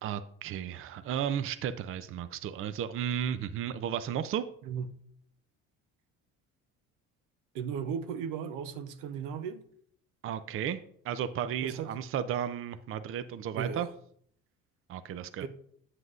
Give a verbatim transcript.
Okay. Ähm, Städtereisen magst du. Also, mm, mhm. Wo warst du noch so? Genau. In Europa überall, außer in Skandinavien. Okay. Also Das Paris, hat, Amsterdam, Madrid und so ja, weiter. ja. Okay, das ist Ja. geil.